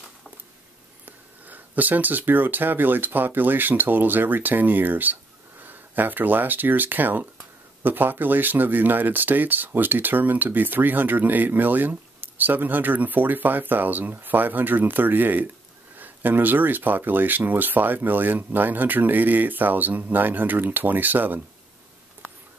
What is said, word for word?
The Census Bureau tabulates population totals every ten years. After last year's count, the population of the United States was determined to be three hundred eight million, seven hundred forty-five thousand, five hundred thirty-eight, and Missouri's population was five million, nine hundred eighty-eight thousand, nine hundred twenty-seven.